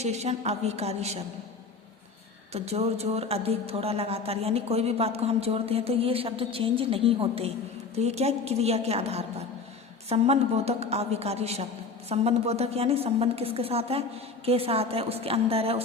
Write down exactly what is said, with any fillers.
विशेषण अविकारी शब्द, तो जोर जोर, अधिक, थोड़ा, लगातार, यानी कोई भी बात को हम जोड़ते हैं तो ये शब्द चेंज नहीं होते, तो ये क्या है, क्रिया के आधार पर। संबंध बोधक अविकारी शब्द, संबंध बोधक यानी संबंध किसके साथ है, के साथ है, उसके अंदर है,